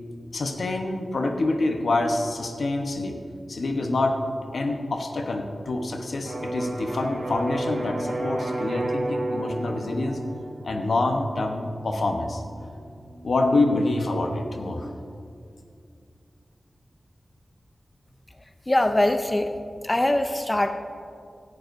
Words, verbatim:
Sustained productivity requires sustained sleep. Sleep is not an obstacle to success, it is the fun- foundation that supports clear thinking, emotional resilience, and long term performance. What do you believe about it more? Yeah, well said. I have start